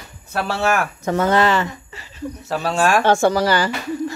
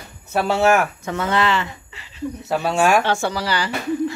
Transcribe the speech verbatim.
Sa mga. Sa mga. Sa mga. Oh, sa mga.